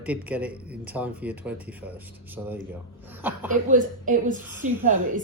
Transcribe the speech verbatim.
Did get it in time for your twenty-first, so there you go. It was it was superb. It is